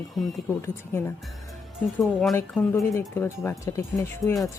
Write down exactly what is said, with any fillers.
ঘুম থেকে উঠেছে কিনা, কিন্তু অনেকক্ষণ ধরেই দেখতে পাচ্ছি বাচ্চাটা এখানে শুয়ে আছে।